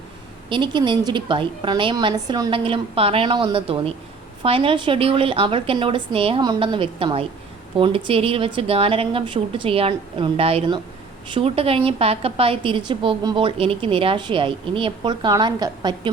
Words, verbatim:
എനിക്ക് നെഞ്ചിടിപ്പായി. പ്രണയം മനസ്സിലുണ്ടെങ്കിലും പറയണമെന്ന് തോന്നി. ഫൈനൽ ഷെഡ്യൂളിൽ അവൾക്ക് എന്നോട് സ്നേഹമുണ്ടെന്ന് വ്യക്തമായി. പോണ്ടിച്ചേരിയിൽ വെച്ച് ഗാനരംഗം ഷൂട്ട് ചെയ്യാനുണ്ടായിരുന്നു. ഷൂട്ട് കഴിഞ്ഞ് പാക്കപ്പായി തിരിച്ചു പോകുമ്പോൾ എനിക്ക് നിരാശയായി. ഇനി എപ്പോൾ കാണാൻ പറ്റും